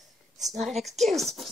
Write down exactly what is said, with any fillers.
It's not an excuse.